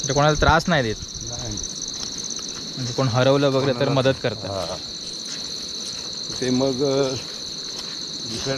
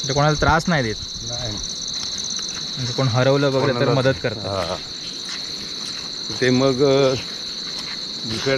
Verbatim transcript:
म्हणजे कोणाला त्रास नाही देत. नाही म्हणजे कोण हरवलं वगैरे तर मदत करतात ते. मग दुसऱ्या